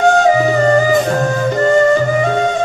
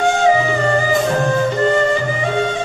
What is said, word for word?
(no speech)